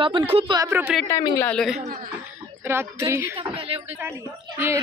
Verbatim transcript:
आपण खूप अप्रोप्रिएट टायमिंगला आलोय रात्री. ये